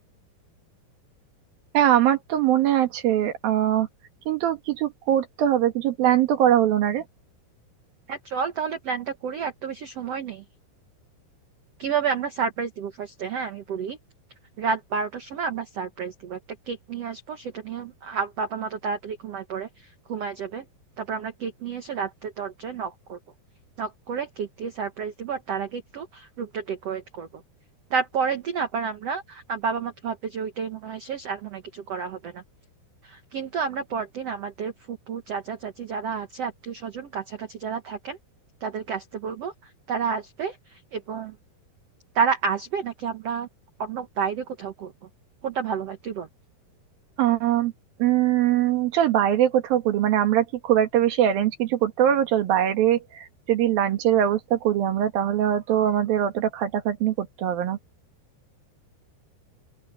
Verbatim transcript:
হ্যাঁ, আমার তো মনে আছে। আহ কিন্তু কিছু করতে হবে, কিছু প্ল্যান তো করা হলো না রে। হ্যাঁ, চল তাহলে প্ল্যানটা করি, আর তো বেশি সময় নেই। কিভাবে আমরা সারপ্রাইজ দিব ফার্স্টে, হ্যাঁ আমি বলি। রাত বারোটার সময় আমরা সারপ্রাইজ দিব, একটা কেক নিয়ে আসবো, সেটা নিয়ে আ- বাবা মা তো তাড়াতাড়ি ঘুমায় পড়ে, ঘুমায় যাবে। তারপর আমরা কেক নিয়ে এসে রাত্রে দরজায় নক করব। নক করে কেক দিয়ে সারপ্রাইজ দিব, আর তার আগে একটু রুমটা ডেকোরেট করব। তারপরের দিন আবার আমরা, আ, বাবা মা তো ভাববে যে ওইটাই মনে হয় শেষ, আর মনে হয় কিছু করা হবে না। কিন্তু আমরা পরদিন আমাদের ফুপু চাচা চাচি যারা আছে, আত্মীয় স্বজন কাছাকাছি যারা থাকেন, তাদেরকে আসতে বলবো। তারা আসবে। এবং তারা আসবে নাকি আমরা অন্য বাইরে কোথাও করব, কোনটা ভালো হয় তুই বল। আহ উম চল বাইরে কোথাও করি, মানে আমরা কি খুব একটা বেশি অ্যারেঞ্জ কিছু করতে পারবো? চল বাইরে যদি লাঞ্চের ব্যবস্থা করি আমরা, তাহলে হয়তো আমাদের অতটা খাটাখাটনি করতে হবে না।